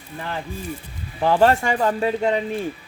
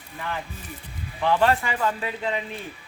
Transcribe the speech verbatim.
नाही, बाबासाहेब आंबेडकरांनी